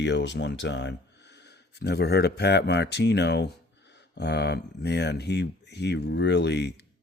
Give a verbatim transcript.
videos one time. If you've never heard of Pat Martino, uh, man, he he really